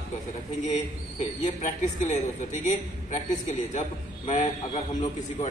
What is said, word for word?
कैसे रखेंगे, फिर ये प्रैक्टिस के लिए दोस्तों, ठीक है, प्रैक्टिस के लिए। जब मैं अगर हम लोग किसी को